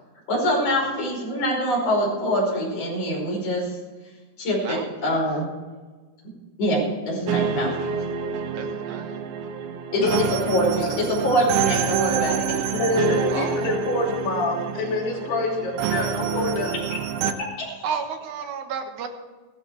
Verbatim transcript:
What's up, Mouthpiece? We're not doing poet poetry in here. We just chip it. Uh, yeah, that's his name, Mouthpiece. It's, it's a poetry. It's a poetry name. Don't worry about it. After that poetry mile, hey man, it's crazy. I'm going down.